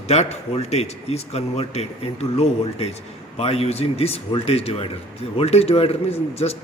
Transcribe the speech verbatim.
that voltage is converted into low voltage by using this voltage divider. The voltage divider means just